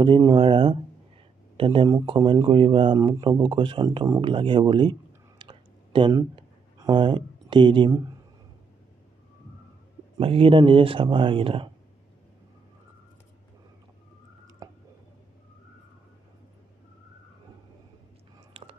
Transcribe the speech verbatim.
যদি নোৱাৰা তেন্তে মোক কমেণ্ট কৰিবা আমুক তমুক কুৱেশ্যনটো মোক লাগে বুলি, দেন মই দি দিম। বাকীকেইটা নিজে চাবা এইকেইটা।